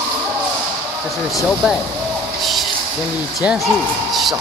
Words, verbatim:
这是个小白，经历减速。